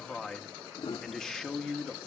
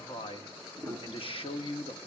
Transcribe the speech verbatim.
pride and to show you the